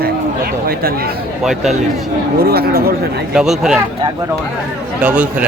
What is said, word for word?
পঁয়তাল্লিশ পঁয়তাল্লিশ গরু একটা double frame double frame double frame